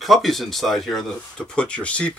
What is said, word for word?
cubbies inside here to put your C